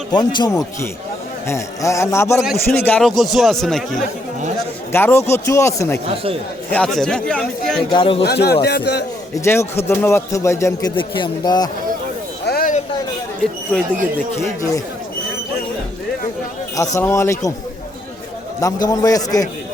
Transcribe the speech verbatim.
পঞ্চমুখী, হ্যাঁ। আবার শুনি গারো কচু আছে নাকি? গারো কচু আছে নাকি? আছে না, গারো কচু আছে। যাই হোক, ধন্যবাদ ভাইজানকে। দেখি আমরা একটু এদিকে দেখি যে আসসালামু আলাইকুম, দাম কেমন ভাই আজকে?